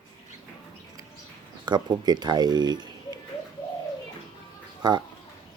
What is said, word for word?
ครับผมจะถ่ายพระ